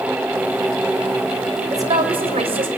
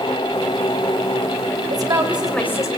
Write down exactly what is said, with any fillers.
Isabel, this is my sister.